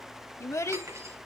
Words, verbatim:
You ready?